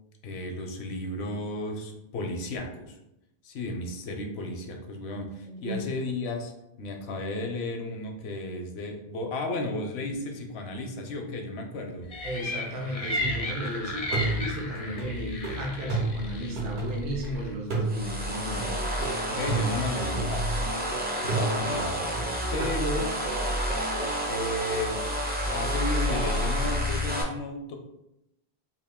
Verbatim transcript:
eh, los libros policíacos, sí, de misterio y policíacos, weón. Y hace días me acabé de leer uno que es de... vo- Ah, bueno, vos leíste El psicoanalista, sí, ok, yo me acuerdo. Exactamente, sí, yo me leí el psicoanalista y también me leí Jaque al psicoanalista, buenísimos los dos, me encantaron. Eh, yo no me lo leí, lo voy a mirar. Pero eh, hace días me leí uno que se llama Noto-